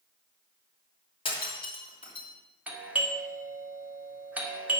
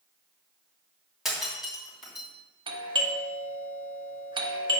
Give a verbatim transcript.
(no speech)